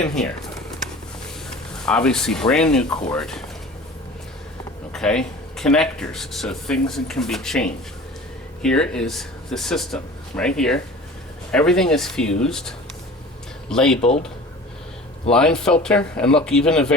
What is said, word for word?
in here. Obviously brand new cord. Okay, connectors, so things can be changed. Here is the system, right here. Everything is fused, labeled, line filter, and look, even a